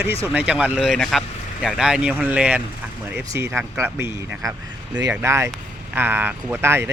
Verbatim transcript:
ที่สุดในจังหวัดเลยนะครับอยากได้นิวฮอลแลนด์เหมือน เอฟ ซี ทางกระบี่นะครับหรืออยากได้คูโบต้าอยากได้